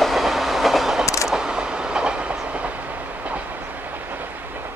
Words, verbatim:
(no speech)